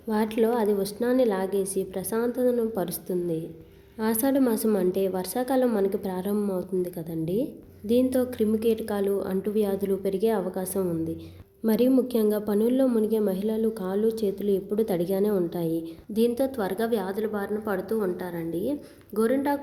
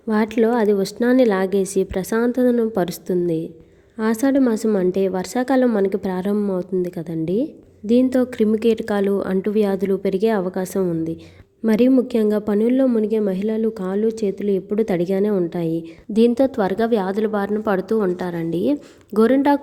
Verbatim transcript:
వాటిలో అది ఉష్ణాన్ని లాగేసి ప్రశాంతతను పరుస్తుంది. ఆషాఢ మాసం అంటే వర్షాకాలం మనకి ప్రారంభమవుతుంది కదండి. దీంతో క్రిమికీటకాలు, అంటువ్యాధులు పెరిగే అవకాశం ఉంది. మరీ ముఖ్యంగా పనుల్లో మునిగే మహిళలు కాళ్ళు చేతులు ఎప్పుడు తడిగానే ఉంటాయి. దీంతో త్వరగా వ్యాధుల బారిన పడుతూ ఉంటారండి. గోరింటాకు